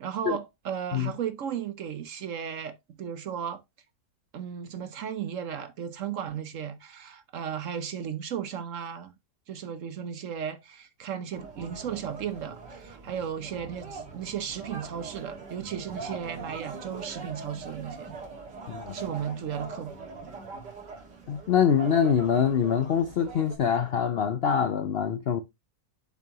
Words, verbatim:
然是，后呃还嗯会供应给一些，比如说嗯什么餐饮业的，比如餐馆那些，呃还有一些零售商啊，就是比如说那些开那些零售的小店的，还有一些那些那些食品超市的，尤其是那些买亚洲食品超市的那些，都是我们主要的客户。那你那你们你们公司听起来还蛮大的，蛮正。